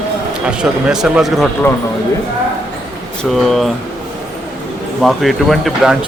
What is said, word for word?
అశోక్ మేసర్ రాజ్ గారి హోటల్లో ఉన్నాం ఇది. సో మాకు ఎటువంటి బ్రాంచ్